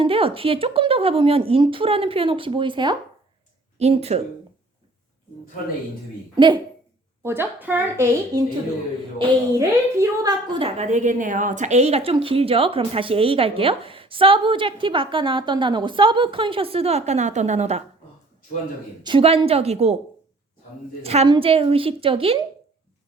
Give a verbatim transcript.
근데요, 뒤에 조금 더 가보면 into라는 표현 혹시 보이세요? into. turn A into B. 네. 뭐죠? turn A into B. A를 B로 바꾸다가 되겠네요. 자, A가 좀 길죠? 그럼 다시 A 갈게요. subjective 아까 나왔던 단어고 subconscious도 아까 나왔던 단어다. 주관적인. 주관적이고 잠재의식적인